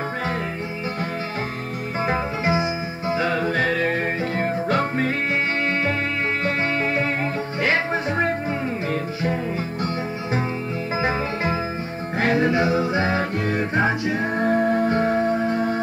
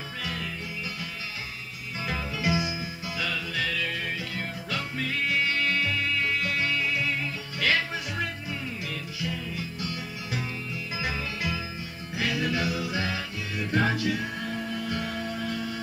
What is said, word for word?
And to know that your conscience